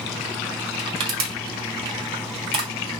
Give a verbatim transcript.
(no speech)